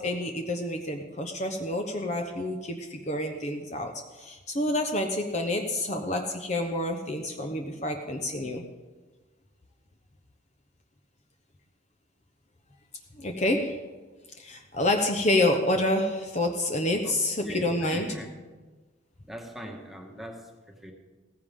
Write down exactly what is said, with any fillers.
early, it doesn't make sense because trust me, all through life you will keep figuring things out. So that's my take on it. I'd like to hear more things from you before I continue. Okay. I'd like to hear your other thoughts on it, hope you don't mind. That's fine. Um, that's perfect.